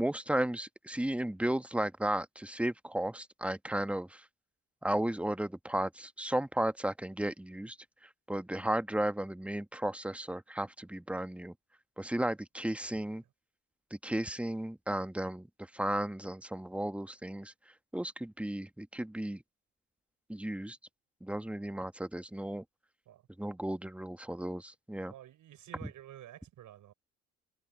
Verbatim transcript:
most times, see in builds like that, to save cost, I kind of, I always order the parts. Some parts I can get used, but the hard drive and the main processor have to be brand new. But see, like the casing, the casing and um, the fans and some of all those things, those could be, they could be used. It doesn't really matter. There's no, wow. there's no golden rule for those. Yeah. Oh, you seem like you're really an expert on all.